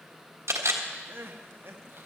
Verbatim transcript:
(no speech)